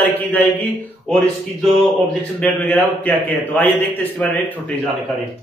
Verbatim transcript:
की जाएगी और इसकी जो ऑब्जेक्शन डेट वगैरह वो क्या क्या है। तो आइए देखते हैं इसके बारे में एक छोटी जानकारी।